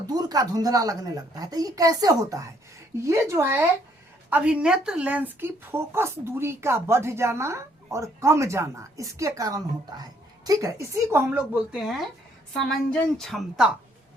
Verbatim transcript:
दूर का धुंधला लगने लगता है। तो ये कैसे होता है? ये जो है अभिनेत्र लेंस की फोकस दूरी का बढ़ जाना और कम जाना, इसके कारण होता है। ठीक है, इसी को हम लोग बोलते हैं समंजन क्षमता।